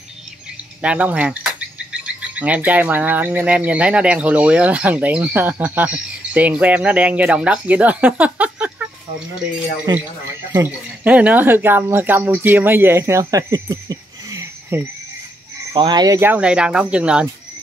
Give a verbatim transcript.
đang đóng hàng. Em trai mà anh em nhìn thấy nó đen thù lùi đó, thằng tiện tiền của em nó đen như đồng đất vậy đó. Hôm nó đi đâu đi nữa nó Cam Campuchia mới về. Còn hai đứa cháu ở đây đang đóng chân nền.